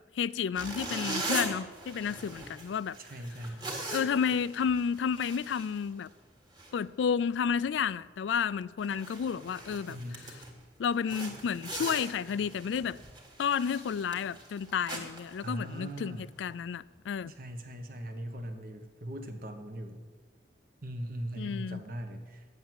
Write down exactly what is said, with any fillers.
เฮจิมั้งที่เป็นเพื่อนเนาะที่เป็นนักสืบเหมือนกันว่าแบบใช่ใช่เออทำไมทำทำไมไม่ทำแบบเปิดโปงทำอะไรสักอย่างอ่ะแต่ว่าเหมือนโคนันก็พูดบอกว่าเออแบบเราเป็นเหมือนช่วยไขคดีแต่ไม่ได้แบบต้อนให้คนร้ายแบบจนตายอย่างเงี้ยแล้วก็เหมือนนึกถึงเหตุการณ์นั้นอ่ะเออใช่ใช่ใช่อันนี้โคนันไปพูดถึงตอนนู้นอยู่อืมอืมอันนี้ผมจำได้เลย